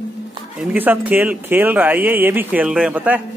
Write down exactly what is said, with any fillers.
इनके साथ खेल खेल रहा है ये ये भी खेल रहे हैं, पता है।